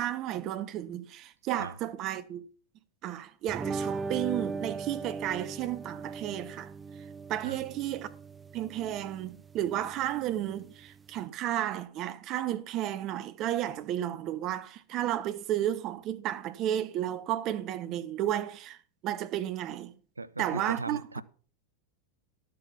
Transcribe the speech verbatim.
บ้างหน่อยรวมถึงอยากจะไปอ่าอยากจะช้อปปิ้งในที่ไกลๆเช่นต่างประเทศค่ะประเทศที่แพงๆหรือว่าค่าเงินแข่งค่าอะไรเงี้ยค่าเงินแพงหน่อยก็อยากจะไปลองดูว่าถ้าเราไปซื้อของที่ต่างประเทศแล้วก็เป็นแบรนด์เนมด้วยมันจะเป็นยังไงแต่ว่าถ้าเรา